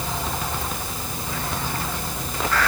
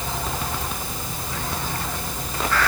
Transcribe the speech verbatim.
(no speech)